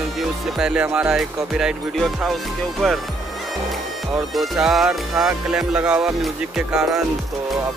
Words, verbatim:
क्योंकि उससे पहले हमारा एक कॉपीराइट वीडियो था उसके ऊपर और दो चार था क्लेम लगा हुआ म्यूजिक के कारण, तो अब